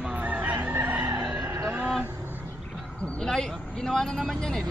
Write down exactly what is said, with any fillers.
Ano yung ito mo? Ginawa na naman yan eh.